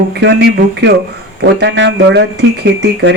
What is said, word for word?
ભૂખ્યો ને ભૂખ્યો પોતાના બળદથી ખેતી કરે